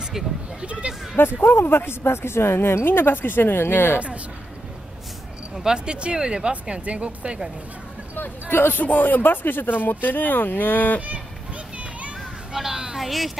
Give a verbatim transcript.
バスケ、この子もバスケバスケしてないよね。みんなバスケしてるんよね。バスケチームでバスケの全国大会見る。いやすごいよ、バスケしてたらモテるやんね。はい、ゆうひと。